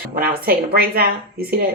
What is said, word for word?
when I was taking the braids out. You see that?